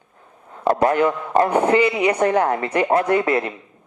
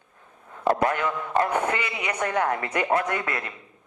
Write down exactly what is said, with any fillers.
भयो। अब फेरि यसैलाई हामी चाहिँ अझै बेर्यौँ।